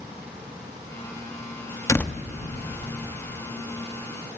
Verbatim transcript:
(no speech)